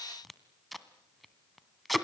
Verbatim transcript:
(no speech)